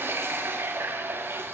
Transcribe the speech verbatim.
(no speech)